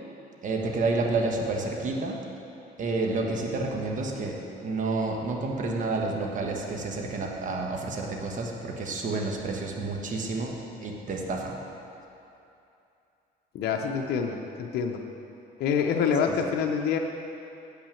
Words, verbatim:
eh, te queda ahí la playa súper cerquita. Eh, lo que sí te recomiendo es que no, no compres nada a los locales que se acerquen a, a ofrecerte cosas, porque suben los precios muchísimo y te estafan. Ya, sí te entiendo, te entiendo. Eh, es relevante Sí. al final del día